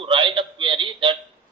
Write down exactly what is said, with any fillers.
write a query that